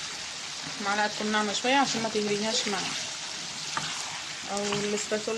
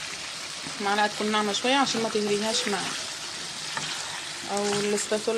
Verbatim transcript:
معلقه تكون ناعمه شويه عشان ما تهريهاش معاك، او الاسباتولا